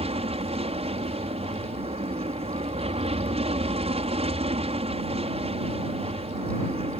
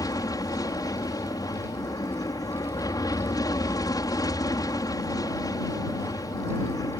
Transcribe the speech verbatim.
(no speech)